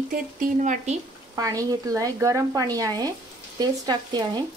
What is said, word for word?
इथे तीन वाटी पाणी घेतलं आहे, गरम पाणी आहे, तेच टाकते आहे।